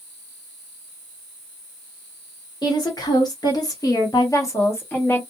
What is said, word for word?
It is a coast that is feared by vessels and met